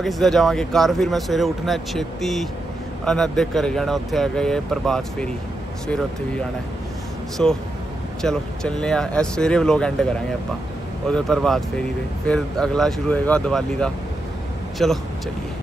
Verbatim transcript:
सीधा जावांगे घर, फिर मैं सवेरे उठना छेती अनद दे घरे जाना, उत्थे है प्रभात फेरी सवेरे उत्थे भी जाना है। सो चलो चलने आ, सवेरे व्लॉग एंड करांगे आपां उधर प्रभात फेरी दे, फिर अगला शुरू होएगा दिवाली का। चलो चलिए।